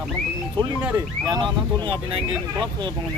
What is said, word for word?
அப்புறம் சொல்லினாரு யாரா இருந்தாலும் சொல்லுங்க அப்படி நான் இங்கே குளத்துல போங்க